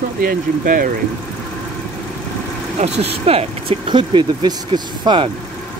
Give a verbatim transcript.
Not the engine bearing. I suspect it could be the viscous fan.